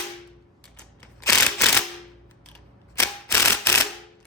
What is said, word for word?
(no speech)